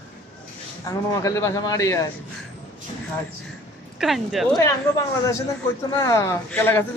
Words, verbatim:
আঙ্গ নোয়াখালীর ভাষা মাড়ি আর আচ্ছা কাঞ্জা ওই আঙ্গ বাংলাদেশে না কইতো না কেলা গাছে